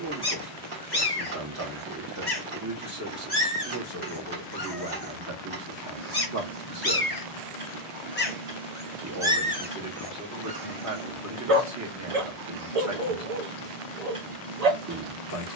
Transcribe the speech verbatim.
Sometimes the religious services is also every way that is well served. You already considered yourself a British passport, but you didn't see it yet up in statements. Thanks.